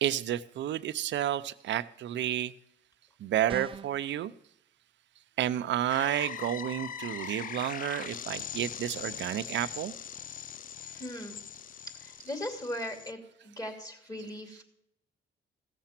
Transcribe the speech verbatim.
Is the food itself actually better for you? Am I going to live longer if I eat this organic apple? Hmm. This is where it gets really